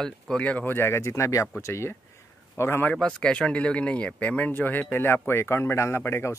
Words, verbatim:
Courier हो जाएगा जितना भी आपको चाहिए। और हमारे पास कैश ऑन डिलीवरी नहीं है, पेमेंट जो है पहले आपको अकाउंट में डालना पड़ेगा,